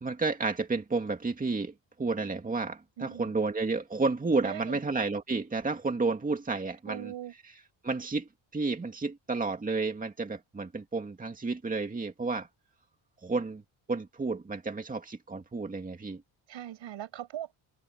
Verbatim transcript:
มันก็อาจจะเป็นปมแบบที่พี่พูดนั่นแหละ เพราะว่าถ้าคนโดนเยอะ ๆ คนพูดใชอะมันไม่เท่า่ ไรหรอกพี่ แต่ถ้าคนโดนพูดใส่อะมัน เออ มันคิดพี่ มันคิดตลอดเลย มันจะแบบเหมือนเป็นปมทั้งชีวิตไปเลยพี่ เพราะว่าคน คนพูดมันจะไม่ชอบคิดก่อนพูดเลยไงพี่ ใช่ ๆ แล้วเขาพูด